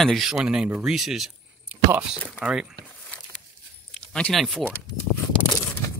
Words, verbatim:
And they're destroying the name, the Reese's Puffs, all right? nineteen ninety-four.